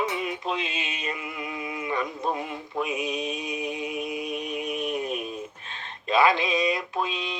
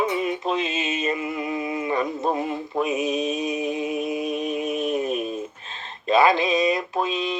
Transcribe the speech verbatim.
பொய் என் அன்பும் பொய் யானே பொய்